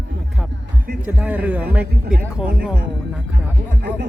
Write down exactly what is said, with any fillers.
นะครับจะได้เรือไม่ปิดโค้งงอนะครับ